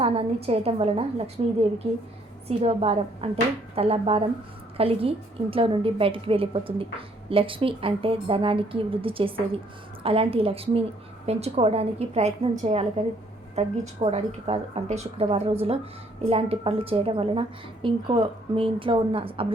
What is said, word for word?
స్నానాన్ని చేయటం వలన లక్ష్మీదేవికి శిరోభారం అంటే తలభారం కలిగి ఇంట్లో నుండి బయటికి వెళ్ళిపోతుంది. లక్ష్మి అంటే ధనానికి వృద్ధి చేసేది. అలాంటి లక్ష్మిని పెంచుకోవడానికి ప్రయత్నం చేయాలి కానీ తగ్గించుకోవడానికి కాదు. అంటే శుక్రవారం రోజులో ఇలాంటి పనులు చేయడం వలన ఇంకో మీ ఇంట్లో ఉన్న